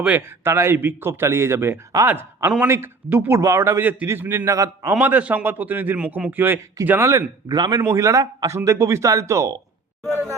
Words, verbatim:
হবে তারা এই বিক্ষোভ চালিয়ে যাবে। আজ আনুমানিক দুপুর বারোটা বেজে তিরিশ মিনিট নাগাদ আমাদের সংবাদ প্রতিনিধির মুখোমুখি হয়ে কি জানালেন গ্রামের মহিলারা, আসুন দেখব বিস্তারিত।